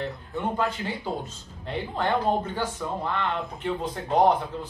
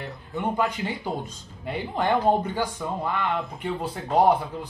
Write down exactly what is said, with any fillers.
eu não platinei todos, né? E não é uma obrigação, ah, porque você gosta, porque